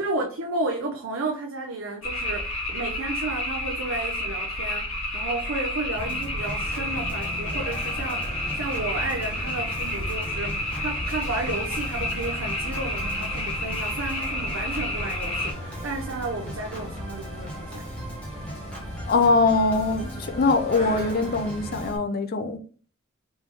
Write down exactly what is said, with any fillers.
因为我听过我一个朋友，他家里人就是每天吃完饭会坐在一起聊天，然后会会聊一些比较深的话题，或者是像像我爱人他的父母就是他他玩游戏他都可以很激动的跟他父母分享，虽然他父母完全不玩游戏，但是现在我们家这种情况就不会出现。哦，那我有点懂你想要哪种